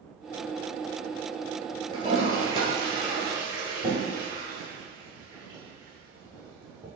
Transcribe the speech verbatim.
(no speech)